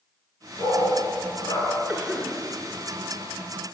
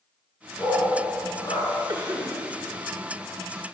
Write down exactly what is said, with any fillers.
(no speech)